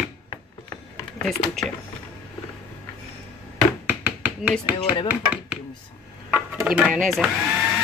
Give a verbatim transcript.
Estuccia. Ne vorrebbe un po' di più, mi sa. Di maionese?